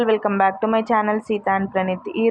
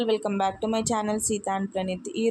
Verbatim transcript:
Welcome back to my channel Sita and Praneeth.